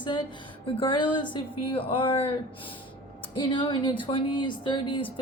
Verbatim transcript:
said, regardless if you are, you know, in your twenties, thirties,